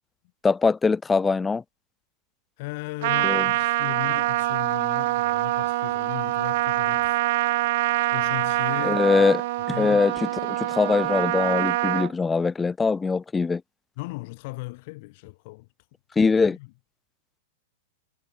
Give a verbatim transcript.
T'as pas de télétravail, non? Euh, actuellement, actuellement non, voilà, parce que vraiment je dois toujours être au chantier. Et, et tu, tra- tu travailles genre dans le public, genre avec l'État ou bien au privé? Non, non, je travaille au privé, je travaille au privé. Privé.